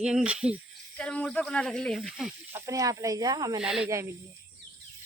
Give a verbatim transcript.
चल मूड पे अपना रख ले, अपने आप ले जा, हमें ना ले जाए मिलिए।